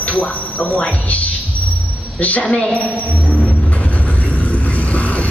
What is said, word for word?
Toi, roi des chiens, jamais.